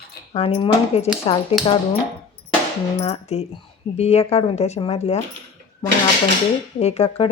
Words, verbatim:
आणि मग त्याचे सालटे काढून ती बिया काढून त्याच्यामधल्या मग आपण ते एका कढईत